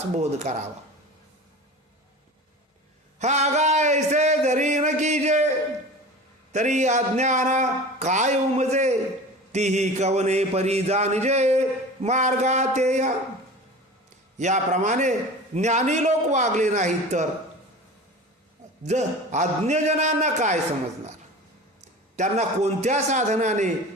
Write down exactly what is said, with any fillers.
बोध करावा। हा गा ऐसे जरी न कीजे तरी अज्ञान काय उमजे, तीही कवने परी जाणजे मार्गा ते या। याप्रमाणे ज्ञानी लोक वागले नाहीत तर ज अज्ञजनांना काय समजणार? त्यांना कोणत्या साधनाने